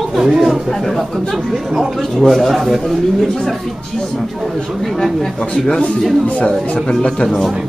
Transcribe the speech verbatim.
Oui, alors, comme ça, voilà. Alors celui-là, il s'appelle Latanor.